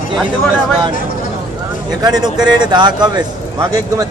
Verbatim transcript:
අතිගොඩ එකණි නුකරේනේ දහකවෙස් මගෙක්ගම